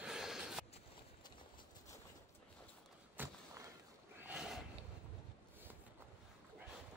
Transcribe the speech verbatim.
(no speech)